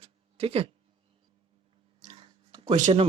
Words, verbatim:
ठीक है। क्वेश्चन